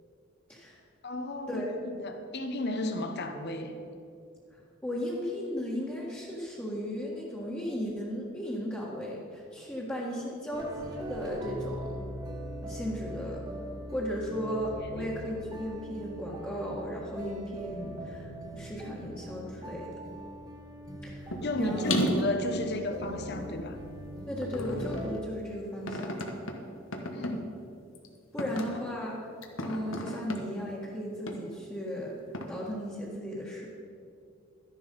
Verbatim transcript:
对，你的应聘的是什么岗位？我应聘的应该是属于那种运营运营岗位，去办一些交接的这种性质的，或者说我也可以去应聘广告，然后应聘市场营销之类的。就你就读的就是这个方向，对吧？对对对，我就读的就是这个方向。不然的话，嗯，就像你一样，也可以自己去倒腾一些自己的事。